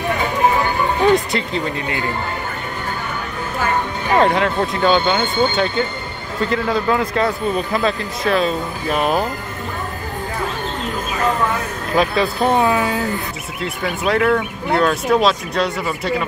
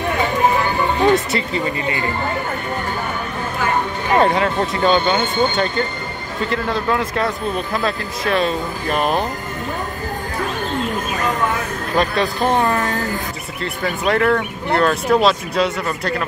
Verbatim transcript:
Where's Tiki when you need him? Alright, one hundred fourteen dollar bonus, we'll take it. If we get another bonus, guys, we will come back and show y'all. Collect those coins. Just a few spins later, you are still watching Joseph. I'm taking a